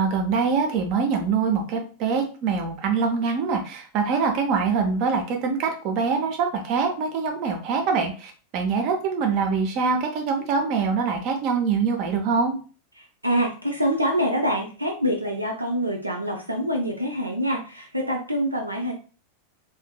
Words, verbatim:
Ờ, gần đây á, thì mới nhận nuôi một cái bé mèo Anh lông ngắn nè và thấy là cái ngoại hình với lại cái tính cách của bé nó rất là khác với cái giống mèo khác các bạn. Bạn giải thích giúp mình là vì sao các cái giống chó mèo nó lại khác nhau nhiều như vậy được không? À, các giống chó mèo đó bạn, khác biệt là do con người chọn lọc sống qua nhiều thế hệ nha, rồi tập trung vào ngoại hình